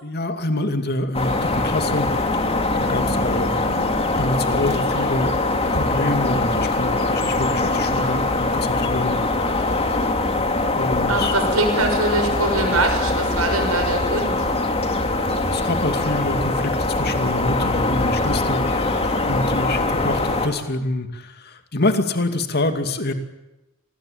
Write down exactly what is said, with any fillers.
Ja, einmal in der, äh, dritten Klasse, da gab's, äh, bei mir zu Hause viele Probleme und ich kam auch nicht wirklich auf die Schule konzentrieren. Und Ach, das klingt natürlich problematisch. Was war denn da der Grund? es gab halt viele Konflikte zwischen meiner Mutter und meiner Schwester und ich habe gedacht, deswegen die meiste Zeit des Tages eher